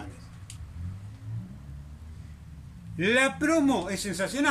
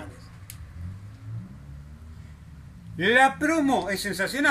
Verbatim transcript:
La promo es sensacional.